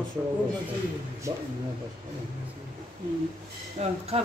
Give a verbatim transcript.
Başkanım.